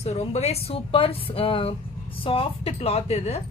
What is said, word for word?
So ரொம்பவே super soft cloth இது.